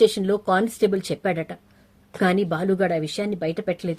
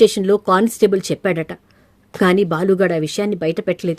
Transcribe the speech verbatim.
స్టేషన్లో కానిస్టేబుల్ చెప్పాడట. కానీ బాలుగాడు ఆ విషయాన్ని బయట పెట్టలేదు.